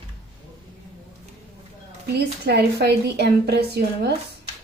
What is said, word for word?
Please clarify the Empress universe.